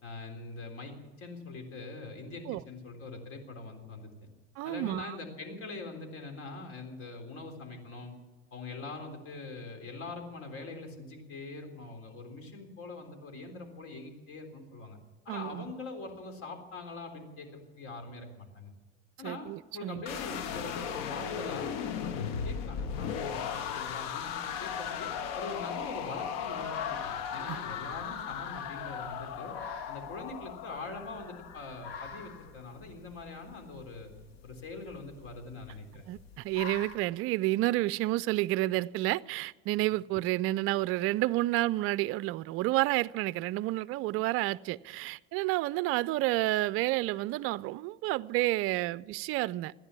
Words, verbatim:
அ இந்த மைக்கேல்ன்னு சொல்லிட்டு இந்தியன் ஓ! கிட்சன்னு சொல்லிட்டு ஒரு திரைப்படம் வந்து வந்துச்சு. அதுல ஆமா. என்னன்னா, இந்த பெண்களை வந்துட்டு என்னன்னா, இந்த உணவு சமைக்கணும். அவங்க எல்லாரும் வந்துட்டு எல்லாருக்குமான வேலைகள செஞ்சுக்கிட்டே இருக்கணும் அவங்க. ஒரு மெஷின் போல வந்துட்டு ஒரு இயந்திரம் போல இயங்கிக்கிட்டே இருக்கணும்னு சொல்லுவாங்க. ஆனா ஆமா. அவங்கள ஒருத்தவங்க சாப்பிட்டாங்களா அப்படின்னு கேட்கறதுக்கு யாருமே இருக்க மாட்டாங்க. ஆனா சரிங்க, உங்களுக்கு சொன்னீங்க. அப்படியே ஒரு ஒரு வாய்ப்புகள் அறிமுகப்படுத்தி கேட்கறாங்க. "சாப்பிட்டீங்களா? சாப்பிட்டீங்களா?" அப்படின்னு கேட்கறப்பயே அது ஒரு நல்ல ஒரு வளர்ச்சிய உருவாக்கும்னு நான் சொல்லுவேன். ஏன்னா எல்லாரும் சமம் அப்படின்றத வந்துட்டு அந்த குழந்தைகளுக்கு ஆழமா வந்துட்டு ப பதிய வச்சிருக்கிறதுனால தான் இந்த மாரியான அந்த ஒரு ஒரு செயல்கள் வந்துட்டு வருதுன்னு நான் நினைக்கிறேன். இறைவனுக்கு நன்றி. இது இன்னொரு விஷயமும் சொல்லிக்கிறேன் இந்த இடத்துல. நினைவு கூர்றேன். என்னன்னா, ஒரு ரெண்டு, மூணு நாள் முன்னாடி இல்ல ஒரு 1 வாரம் ஆயிருக்கும்னு நெனைக்கிறேன். ரெண்டு, மூணு நாள் கூட ஒரு வாரம் ஆச்சு. என்னன்னா வந்து நான் அது ஒரு வேலையில வந்து நான் ரொம்ப அப்படியே பிஸியா இருந்தேன்.